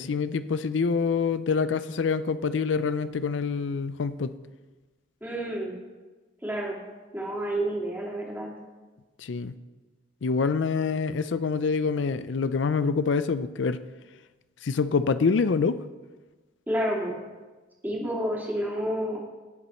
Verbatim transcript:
si mis dispositivos de la casa serían compatibles realmente con el HomePod. Mm, claro, no hay ni idea, la verdad. Sí. Igual me, eso como te digo, me, lo que más me preocupa es eso, porque ver si son compatibles o no. Claro, sí, pues si no,